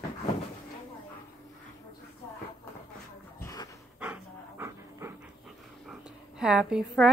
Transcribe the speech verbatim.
Happy Friday.